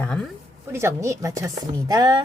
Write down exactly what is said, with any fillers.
뿌리 정리 마쳤습니다.